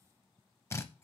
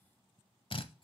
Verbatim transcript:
(no speech)